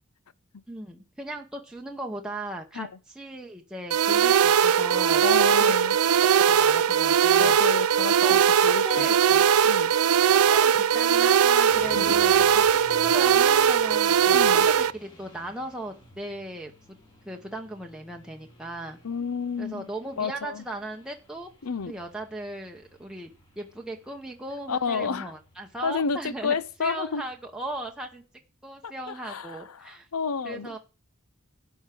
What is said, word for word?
음, 그냥 또 주는 거보다 어. 같이 이제 즐길 수 있어서 어. 그게 효과가 더 많았던 것 같아요. 맞아요. 다 같이 이렇게 즐길 수 있고. 음. 시간은 비싸긴 하지만 그래도 이제 같이 하는 거는 또 음. 친구들끼리 또 나눠서 내 부 그 부담금을 내면 되니까. 그래서 음. 너무 맞아. 미안하지도 않았는데 또 그 음. 여자들 우리 예쁘게 꾸미고 호텔에 어. 가서 사진도 찍고 했어? 수영하고 어 사진 찍고 수영하고 어. 그래서